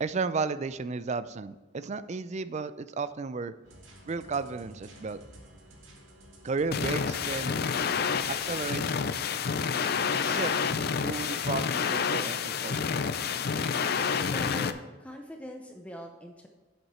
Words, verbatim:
External validation is absent. It's not easy, but it's often where real confidence is built. Career breaks can accelerate shift who you promise to be. Confidence built into